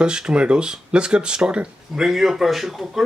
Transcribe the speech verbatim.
Fresh tomatoes. Let's get started. Bring your pressure cooker.